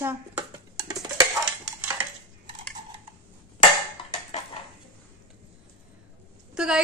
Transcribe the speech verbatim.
तो गाइस